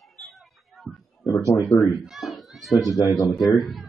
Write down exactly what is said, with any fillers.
Number twenty-three, Spencer James on the carry.